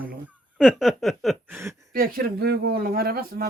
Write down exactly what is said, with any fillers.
Bekir'in büyük oğlunun arabası